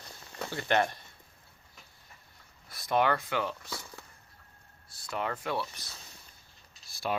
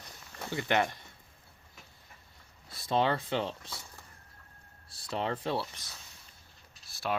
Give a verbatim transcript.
Look at that. Star Phillips. Star Phillips. Star